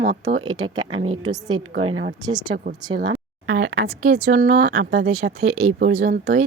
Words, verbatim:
মতো এটাকে আমি একটু সেট করে নেওয়ার চেষ্টা করছিলাম। আর আজকের জন্য আপনাদের সাথে এই পর্যন্তই।